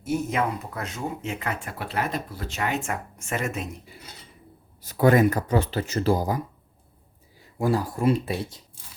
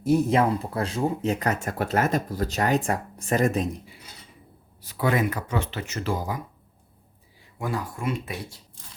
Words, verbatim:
І я вам покажу, яка ця котлета виходить всередині. Скоринка просто чудова. Вона хрумтить.